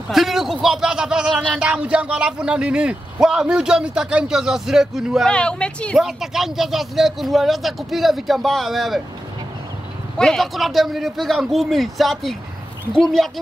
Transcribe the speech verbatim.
Sini kukopeza pesa na ndaa mjengo alafu na nini? Wao mimi unajua mtaka mchezo wa sireku ni wewe. Wewe umechizi. Wewe unataka mchezo wa sireku ni wewe. Unaweza kupiga vitambaa wewe. Wewe kuna demu nilipiga ngumi, shati ngumi yake